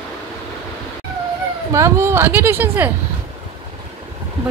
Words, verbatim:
बाबू आगे ट्यूशन से